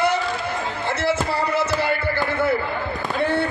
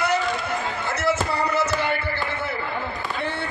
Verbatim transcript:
आदिवासी महामंडळाचे डायरेक्टर गाडे साहेब आणि